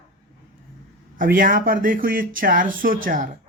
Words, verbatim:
अब यहाँ पर देखो ये चार सौ चार,